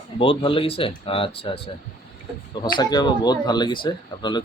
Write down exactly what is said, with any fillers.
বহুত ভাল লাগিছে আচ্ছা আচ্ছা তো সঁচাকৈ বহুত ভাল লাগিছে আপোনালোক